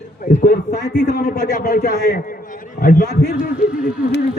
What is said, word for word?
Score सैंतीस रनों पर जा पहुंचा है। इस बार फिर दूसरी